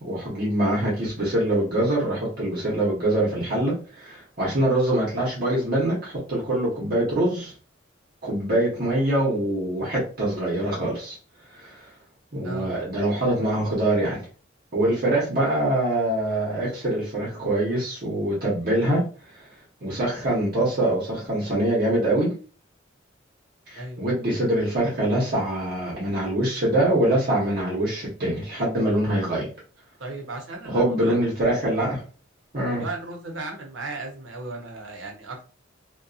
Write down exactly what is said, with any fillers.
واجيب معاها كيس بسله بالجزر، احط البسله بالجزر في الحله، وعشان الرز ما يطلعش بايظ منك حط لكل كوبايه رز كوبايه ميه وحته صغيره خالص، اه. وده لو حاطط معاها خضار يعني. والفراخ بقى اكسر الفراخ كويس وتبلها، وسخن طاسه او سخن صينيه جامد قوي، ايوه. وادي صدر الفرخه لسعه من على الوش ده ولسعه من على الوش التاني لحد ما لونها يغير. طيب عشان انا هوب موضوع لون الفراخ اللي موضوع آه. الرز ده عامل معايا ازمه قوي، وانا يعني